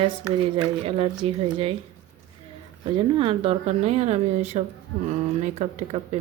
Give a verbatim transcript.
Gas বেরিয়ে যায়, allergy হয়ে যায়, ওই জন্য আর দরকার নেই। আর আমি ওইসব মেকআপ টেকআপে